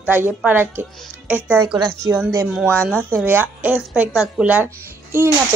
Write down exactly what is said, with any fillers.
detalle para que esta decoración de Moana se vea espectacular y la